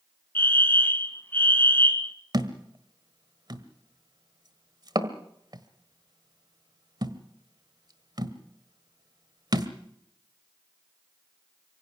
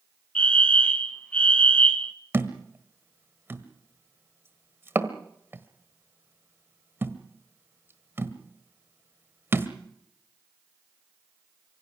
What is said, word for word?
(no speech)